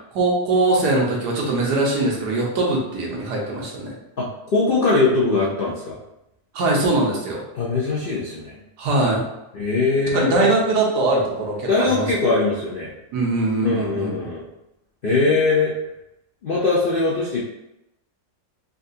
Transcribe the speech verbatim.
高校生の時はちょっと珍しいんですけど、ヨット部っていうのに入ってましたね。あ、高校からヨット部があったんですか？はい、そうなんですよ。あ、珍しいですよね。はい。ええー。大学だとあるところ結構あります。大学結構ありますよね。うんうんうん。うんうんうん。ええー。またそれはどうして